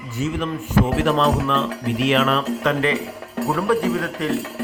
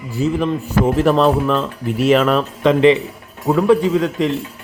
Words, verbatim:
ജീവിതം ശോഭിതമാകുന്ന വിധിയാണ്. തൻ്റെ കുടുംബജീവിതത്തിൽ